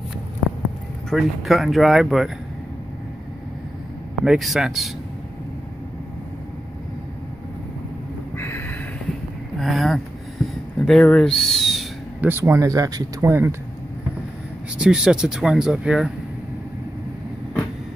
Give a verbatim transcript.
Pretty cut and dry, but makes sense. Uh, there is, this one is actually twinned. There's two sets of twins up here.